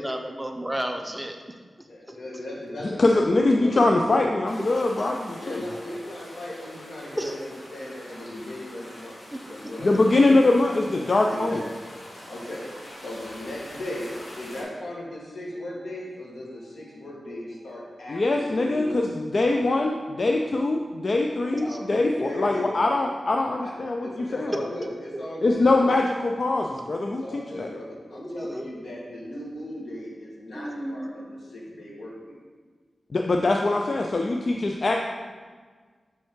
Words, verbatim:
Not no brown shit. Cause the niggas be trying to fight me. I'm good, bro. The beginning of the month is the dark only. Okay. So the next day, is that part of the six work days, or does the six work days start after? Yes, nigga, cause day one, day two, day three, day four. Like well, I don't I don't understand what you saying. It's no magical pauses, brother. Who teach that? I'm telling you that the new moon day is not part of the six day work week. But that's what I'm saying. So you teachers act